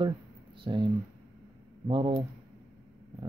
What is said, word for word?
Same model.